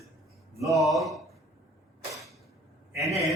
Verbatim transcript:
log N S